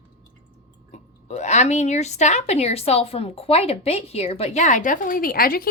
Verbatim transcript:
I mean, you're stopping yourself from quite a bit here. But yeah, definitely the education